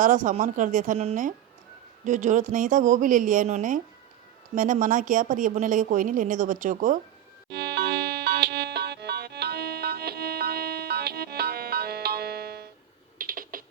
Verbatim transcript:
सारा सामान कर दिया था इन्होंने, जो ज़रूरत नहीं था वो भी ले लिया इन्होंने। मैंने मना किया पर ये बोलने लगे कोई नहीं, लेने दो बच्चों को।